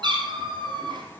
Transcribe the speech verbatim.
(no speech)